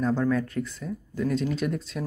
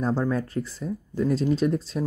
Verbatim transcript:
আবার ম্যাট্রিক্সে যে নিচে নিচে দেখছেন